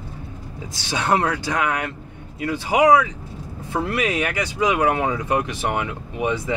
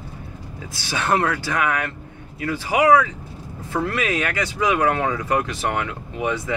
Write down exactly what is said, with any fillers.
It's summertime. You know, it's hard for me. I guess really what I wanted to focus on was that